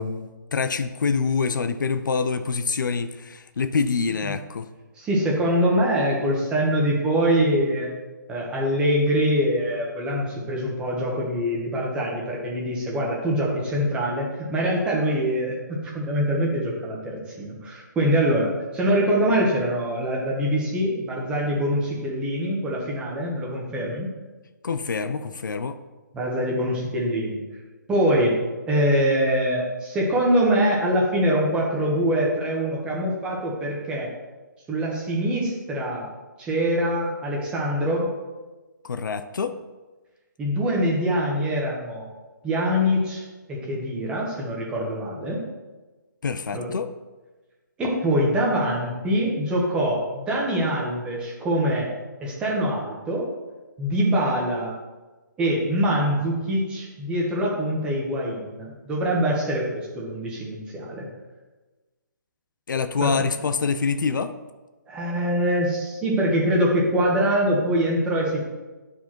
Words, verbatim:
tre cinque due, insomma, dipende un po' da dove posizioni le pedine, ecco. Sì, secondo me col senno di poi eh, Allegri eh, quell'anno si è preso un po' a gioco di, di Barzagli perché gli disse guarda tu giochi centrale, ma in realtà lui eh, fondamentalmente giocava a terzino. Quindi allora, se non ricordo male c'erano la, la B B C, Barzagli, Bonucci, Chiellini, quella finale, me lo confermi? Confermo, confermo. Barzagli, Bonucci, Chiellini. Poi, eh, secondo me, alla fine era un quattro due tre uno camuffato perché sulla sinistra c'era Alexandro, Corretto. i due mediani erano Pjanic e Khedira, se non ricordo male, Perfetto. e poi davanti giocò Dani Alves come esterno alto, Dybala e Mandzukic dietro la punta e Higuain. Dovrebbe essere questo l'undici iniziale. È la tua Ah, risposta definitiva? eh, sì, perché credo che Quadrado poi entrò e si